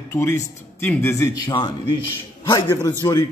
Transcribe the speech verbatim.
turist timp de zece ani. Deci, haide frățiorii,